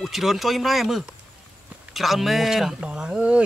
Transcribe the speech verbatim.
chỉ đồn cho im ra em ư chào mẹ đó là ơi